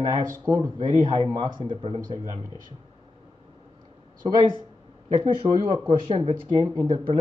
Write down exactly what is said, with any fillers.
and I have scored very high marks in the prelims examination. So guys, let me show you a question which came in the prelims